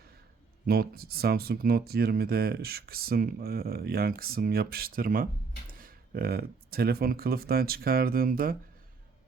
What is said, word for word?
Note, Samsung Note yirmide şu kısım, yan kısım yapıştırma. Telefonu kılıftan çıkardığımda